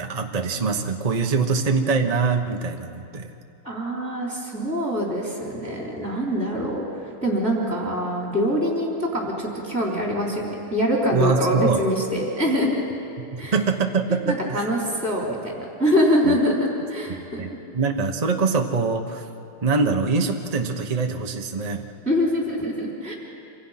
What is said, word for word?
あったりしますか？こういう仕事してみたいなみたいなのって。ああ、そうですね。なんだろう。でもなんか、料理人とかもちょっと興味ありますよね。やるかどううわ、かは別にしすごて。い。なんか楽しそうみたいな。いや、そうですね。なんか、それこそこう、なんだろう、飲食店ちょっと開いてほしいですね。